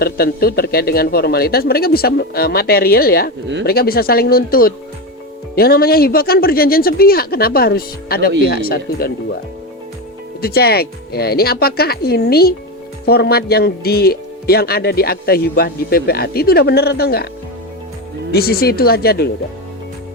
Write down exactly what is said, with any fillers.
tertentu terkait dengan formalitas, mereka bisa uh, material ya, hmm. mereka bisa saling nuntut. Yang namanya hibah kan perjanjian sepihak, kenapa harus ada oh, pihak iya. satu dan dua? Itu cek. Ya, ini apakah ini format yang di yang ada di akta hibah di P P A T itu udah bener atau enggak? Hmm. Di sisi itu aja dulu dong.